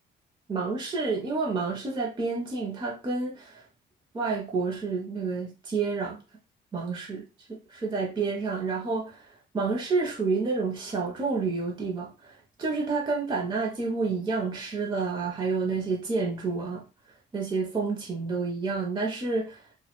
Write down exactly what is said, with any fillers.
芒市，因为芒市在边境，它跟外国是那个接壤的，芒市是是在边上，然后芒市属于那种小众旅游地方，就是它跟版纳几乎一样，吃的啊，还有那些建筑啊，那些风情都一样，但是